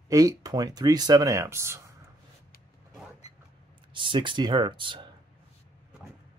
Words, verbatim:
eight point three seven amps, sixty hertz.